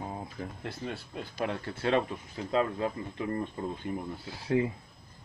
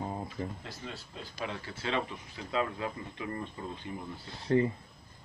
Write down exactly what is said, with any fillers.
Okay. Es, es, es para que sea autosustentable, ¿verdad? Nosotros mismos producimos nuestro. Sí.